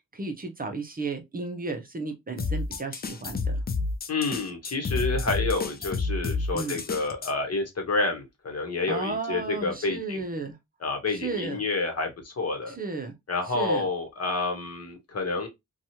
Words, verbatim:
可以去找一些音乐是你本身比较喜欢的。嗯，其实还有就是说这个、嗯、呃 Instagram 可能也有一些这个背景啊、哦呃、背景音乐还不错的。是。然后嗯，可能